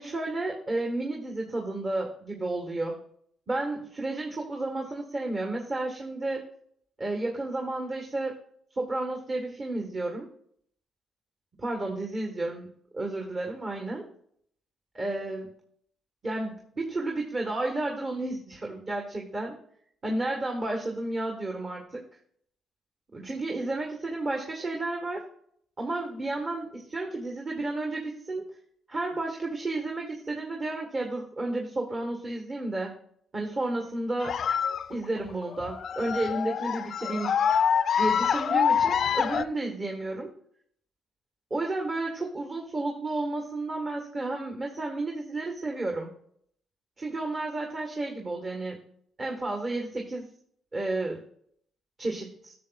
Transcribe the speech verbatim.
şöyle e, mini dizi tadında gibi oluyor. Ben sürecin çok uzamasını sevmiyorum. Mesela şimdi e, yakın zamanda işte Sopranos diye bir film izliyorum. Pardon, dizi izliyorum. Özür dilerim, aynen. E, Yani bir türlü bitmedi. Aylardır onu izliyorum gerçekten. Hani nereden başladım ya diyorum artık. Çünkü izlemek istediğim başka şeyler var. Ama bir yandan istiyorum ki dizi de bir an önce bitsin. Her başka bir şey izlemek istediğimde diyorum ki ya dur önce bir Sopranos'u izleyeyim de hani sonrasında izlerim bunu da. Önce elimdekini bir bitireyim diye düşündüğüm için öbürünü de izleyemiyorum. O yüzden böyle çok uzun soluklu olmasından ben sıkılıyorum. Hem mesela mini dizileri seviyorum. Çünkü onlar zaten şey gibi oluyor yani en fazla yedi sekiz e, çeşit